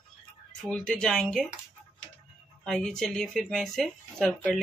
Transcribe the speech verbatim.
फूलते जाएंगे। आइए चलिए फिर मैं इसे सर्व कर ले।